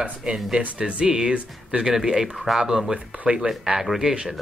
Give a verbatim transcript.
In this disease, there's going to be a problem with platelet aggregation.